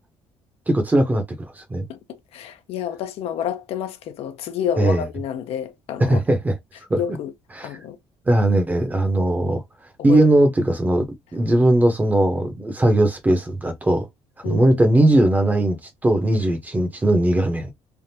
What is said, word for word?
結構辛くなってくるんですよね。いや、私今笑ってますけど、次が我が身えなんで、あの、えよく、あの、だからね、あの、家覚えて、のっていうか、その、自分のその作業スペースだと、あの、モニターにじゅうななインチとにじゅういちインチのに画面。